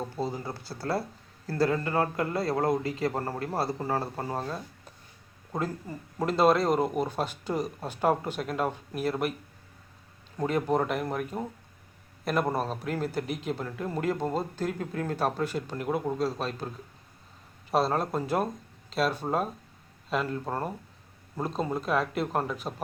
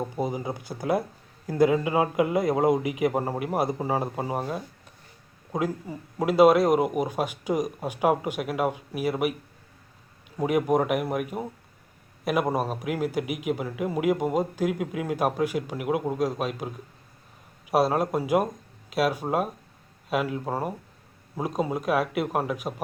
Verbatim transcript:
போகுதுன்ற பட்சத்தில் இந்த ரெண்டு நாட்களில் எவ்வளோ டிகே பண்ண முடியுமோ அதுக்குண்டானது பண்ணுவாங்க. முடி முடிந்தவரை ஒரு ஒரு first first of to second half nearby முடிய போகிற டைம் வரைக்கும் என்ன பண்ணுவாங்க, ப்ரீமியத்தை டிகே பண்ணிவிட்டு முடிய போகும்போது திருப்பி ப்ரீமியத்தை அப்ரிஷியேட் பண்ணி கூட கொடுக்கறதுக்கு வாய்ப்பு இருக்குது. ஸோ அதனால் கொஞ்சம் கேர்ஃபுல்லாக ஹேண்டில் பண்ணணும். முழுக்க முழுக்க ஆக்டிவ் கான்ட்ராக்ட்ஸை